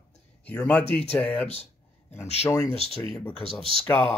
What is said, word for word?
Here are my D tabs, and I'm showing this to you because I've scarred